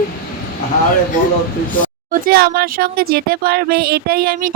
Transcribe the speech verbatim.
আরে বলো তুই তো যে আমার সঙ্গে যেতে পারবে এটাই আমি